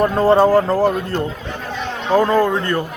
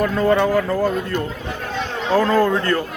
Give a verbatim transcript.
અવારનવાર આવા નવા વિડીયો અવનવો વિડીયો